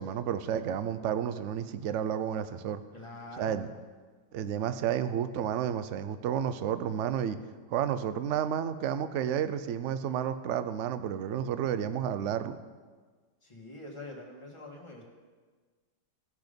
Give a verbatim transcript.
hermano, pero o sea, que va a montar uno si uno ni siquiera ha hablado con el asesor. Claro. O sea, es, es demasiado injusto, mano, demasiado injusto con nosotros, mano, y joder, nosotros nada más nos quedamos callados y recibimos esos malos tratos, mano, pero yo creo que nosotros deberíamos hablarlo. Sí, o sea, yo también pienso lo mismo.